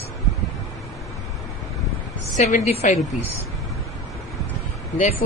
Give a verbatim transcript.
seventy-five rupees. Therefore